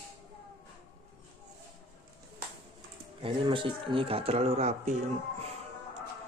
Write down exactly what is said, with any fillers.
Ini masih ini gak terlalu rapi.